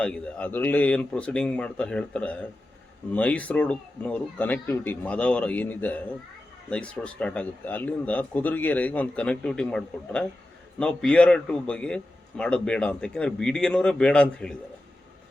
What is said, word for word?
ಆಗಿದೆ. ಅದರಲ್ಲಿ ಏನು ಪ್ರೊಸೀಡಿಂಗ್ ಮಾಡ್ತಾ ಹೇಳ್ತಾರೆ, ನೈಸ್ ರೋಡ್ನವರು ಕನೆಕ್ಟಿವಿಟಿ ಮಾದಾವರ ಏನಿದೆ ನೈಸ್ ರೋಡ್ ಸ್ಟಾರ್ಟ್ ಆಗುತ್ತೆ, ಅಲ್ಲಿಂದ ಕುದುರೆಗೆರೆಗೆ ಒಂದು ಕನೆಕ್ಟಿವಿಟಿ ಮಾಡಿಕೊಟ್ರೆ ನಾವು ಪಿ ಆರ್ ಆರ್ ಟು ಬಗ್ಗೆ ಮಾಡೋದು ಬೇಡ ಅಂತ, ಯಾಕೆಂದರೆ ಬಿ ಡಿ ಎನವರೇ ಬೇಡ ಅಂತ ಹೇಳಿದ್ದಾರೆ.